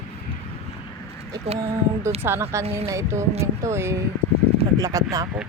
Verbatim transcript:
Eh kung doon sana kanina ito huminto eh, naglakad na ako.